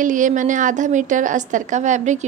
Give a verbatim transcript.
लिए मैंने आधा मीटर अस्तर का फैब्रिक